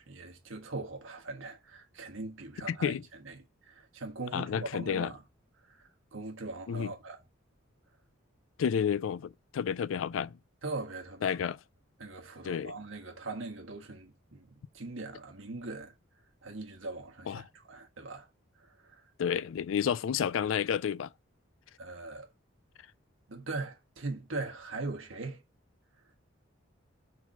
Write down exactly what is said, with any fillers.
也就凑合吧，反正肯定比不上他以前那像功夫啊，那肯定啊，功夫之王很好看，对对对，功夫特别特别好看，特别特别那个那个斧头帮那个他那个都是经典了，名梗，他一直在网上宣传，对吧？对你你说冯小刚那一个对吧？呃，对，听对，还有谁？